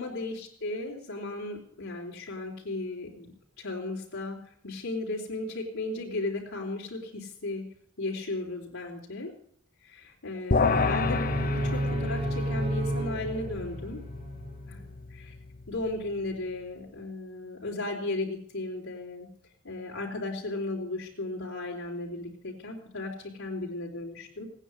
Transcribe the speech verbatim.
değişti. Zaman, yani şu anki çağımızda bir şeyin resmini çekmeyince geride kalmışlık hissi yaşıyoruz bence. Ee, ben de çok fotoğraf çeken bir insan haline döndüm. Doğum günleri, özel bir yere gittiğimde, arkadaşlarımla buluştuğumda, ailemle birlikteyken fotoğraf çeken birine dönüştüm.